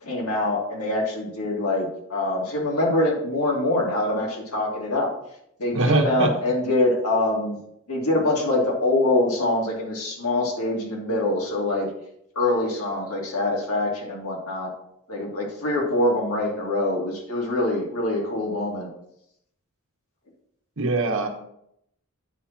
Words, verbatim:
came out and they actually did like, um, see, I'm remembering it more and more now that I'm actually talking it up. They came out and did, um, they did a bunch of like the old, old songs, like in this small stage in the middle. So like early songs like Satisfaction and whatnot, like, like three or four of them right in a row. It was, it was really, really a cool moment. Yeah.